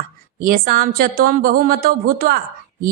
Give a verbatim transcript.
येषां च त्वं बहुमतो भूत्वा